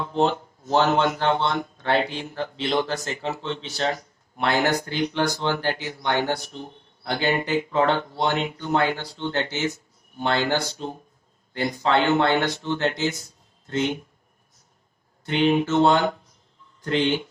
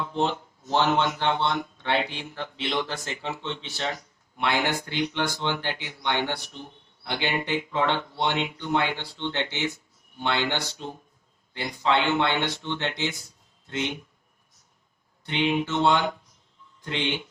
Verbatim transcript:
both, one one the one, write in the below the second coefficient, minus three plus one, that is minus two. Again take product one into minus two, that is minus two. Then five minus two, that is three. three into one, three.